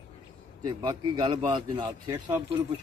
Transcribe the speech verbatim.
ਤੇ ਬਾਕੀ ਗੱਲਬਾਤ ਜਨਾਬ ਸ਼ੇਖ ਸਾਹਿਬ ਕੋਲ ਪੁੱਛ